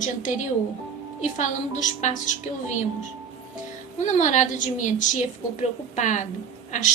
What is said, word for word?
anterior e falamos dos passos que ouvimos. O namorado de minha tia ficou preocupado,